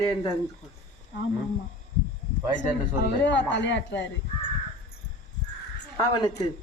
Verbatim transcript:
ஆமா ஆமா அவரே தலையாட்டுறாரு அவனுக்கு